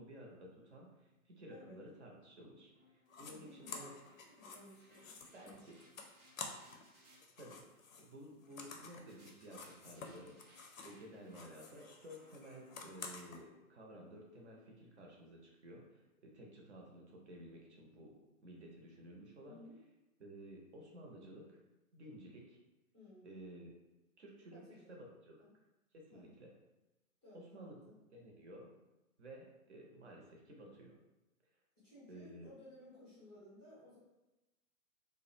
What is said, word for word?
bir arada tutan fikir Evet. alanları tartışılır. Bunun içinde Bence. tabii bu, bu ne de bir siyaset tarzı ve genel manada dört temel e, kavram, dört temel fikir karşımıza çıkıyor. E, tek çatı altında toplayabilmek için bu milleti düşünülmüş Hı olan hı. e, Osmanlıcılık, dincilik, Hımm. e, Türkçülük ve Katolik. Batıcılık. Evet. Kesinlikle. dört Osmanlı tanesi. deniliyor ve e, maalesef ki batıyor. Çünkü o E, dönemin koşullarında o